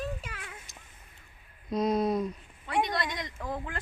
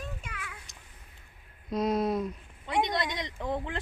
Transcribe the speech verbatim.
হুম ওইদিকে ওইদিকে ওগুলো